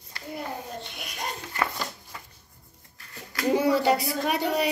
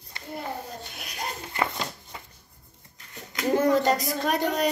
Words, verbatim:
Мы вот так складываем.